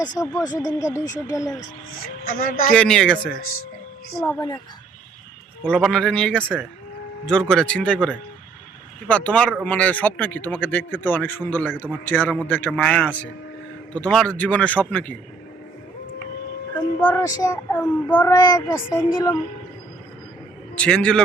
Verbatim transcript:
সব পরশু দিনকে দুইশো টাকা আমার কে নিয়ে গেছে? পোলাপানা পোলাপানারে নিয়ে গেছে জোর করে ছিনতাই করে। দীপা তোমার মানে স্বপ্ন কি? তোমাকে দেখতে তো অনেক সুন্দর লাগে, তোমার চেহারার মধ্যে একটা মায়া আছে, তো তোমার জীবনের স্বপ্ন কি? বড় সে বড় একটা সেঞ্জিলম সেঞ্জিলম